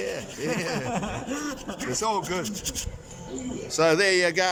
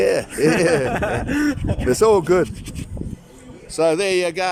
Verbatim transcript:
Yeah, yeah. It's all good. So there you go.